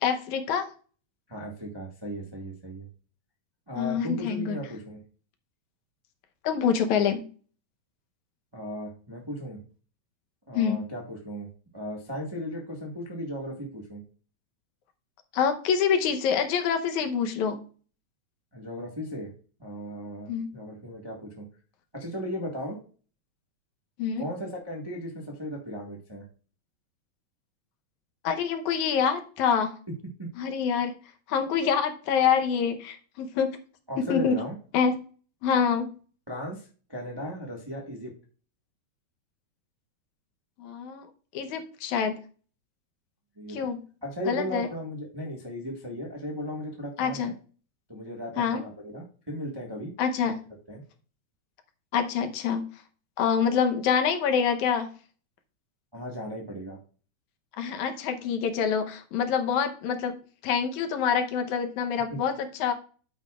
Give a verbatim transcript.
Africa. हाँ, Africa सही है, सही है, सही है। अ, हाँ, तुम थैंक पूछोगी कि गॉड। मैं पूछूँ? तुम पूछो पहले। अ, मैं पूछूँ? हुँ। अ, क्या पूछ लूँ? अ, साइंस से रिलेटेड क्वेश्चन पूछ लूँ कि ज्योग्राफी पूछूँ? अ, किसी भी चीज़ से, अ, ज्योग्राफी से ही पूछ लो। ज्योग्राफी से अ, हुँ। ज्योग्राफी में क्या पूछूँ? अच्छा चलो ये बताओ, हुँ। कौन सा ऐसा कंट्री है जिसमें सबसे ज़्यादा पिरामिड्स हैं? अरे हमको ये याद था। अरे यार, हमको याद था यार ये। ऑप्शन दे दे रहा हूँ। ऐस हाँ। फ्रांस, कनाडा, रसिया, इजिप्ट। हाँ, इजिप्ट शायद। इजिप्ट। क्यों? अच्छा ये बोल गलत रहा हूँ, है? थोड़ा मुझे नहीं नहीं सही, इजिप्ट सही है। अच्छा ये बोल रहा हूँ, मुझे थोड़ा काम अच्छा। है तो मुझे रैप अप हाँ। करना पड़ेगा, फिर मिलते हैं कभी, अच्छा। बात करते हैं। अच्छा, अच्छा। अ, मतलब जाना ही पड़ेगा क्या? हाँ जाना ही पड़ेगा। अच्छा ठीक है चलो। मतलब बहुत मतलब थैंक यू तुम्हारा कि मतलब इतना मेरा बहुत अच्छा